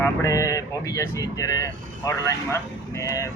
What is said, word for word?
આપણે પહોંચી જઈએ અત્યારે ઓર લાઈનમાં ને